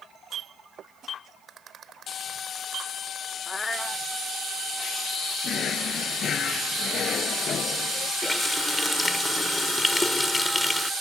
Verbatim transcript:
(no speech)